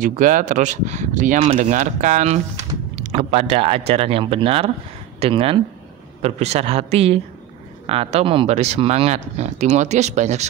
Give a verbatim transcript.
juga, terus artinya mendengarkan kepada ajaran yang benar dengan berbesar hati atau memberi semangat. Nah, Timotius banyak